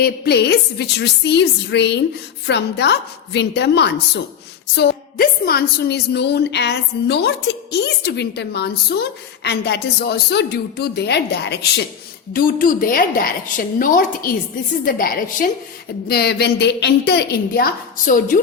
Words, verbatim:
a place which receives rain from the winter monsoon. So this monsoon is known as northeast winter monsoon, and that is also due to their direction. Due to their direction, northeast, this is the direction when they enter India. So due